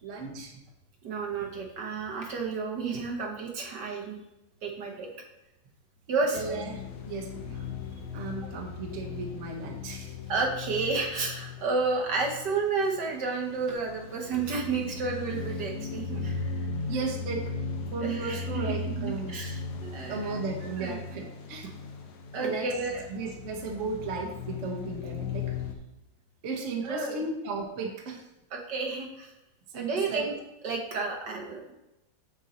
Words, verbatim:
Lunch? No, not yet. Uh, after your video completes, I take my break. Yours? Okay. Yes, I'm completed with my lunch. Okay. Uh, as soon as I turn to the other person, the next one will be texting. Yes, that for me also like um, somehow that will happen. Let's Okay. discuss about life without internet. Like it's Uh, interesting topic. okay. Uh, do Seems you like think like uh,